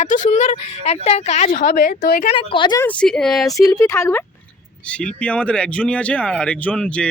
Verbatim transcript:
এত সুন্দর একটা কাজ হবে, তো এখানে কজন শিল্পী থাকবে? শিল্পী আমাদের একজনই আছে, আর আরেকজন যে